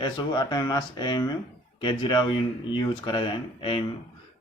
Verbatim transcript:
SO autonomous AMU cat zero use करा जाए AMU